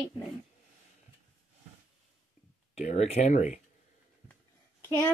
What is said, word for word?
Derrick Henry. Cam